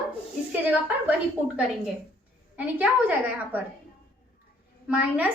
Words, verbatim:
इसके जगह पर वही पुट करेंगे, यानी क्या हो जाएगा यहाँ पर माइनस